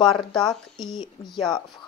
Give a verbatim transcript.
бардак, и я в